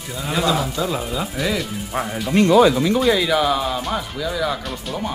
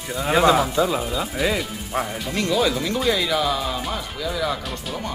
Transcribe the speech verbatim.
Qué ganas de montar, la verdad. Eh, el domingo, el domingo voy a ir a más. Voy a ver a Carlos Coloma.